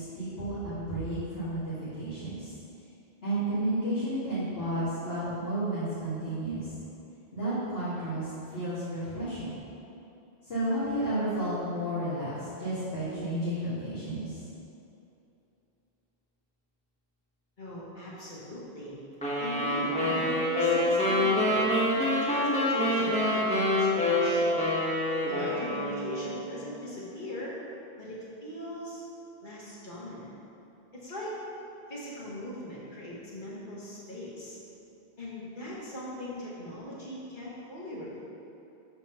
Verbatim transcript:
people a break from notifications. And communication can pause while movements continues. That contrast feels refreshing. So have you ever felt more relaxed just by changing locations? Oh, absolutely. And you know what? Sometimes I feel guilty checking my phones first. The notification doesn't disappear, but it feels less dominant. It's like physical movement creates mental space, and that's something technology can't fully remove.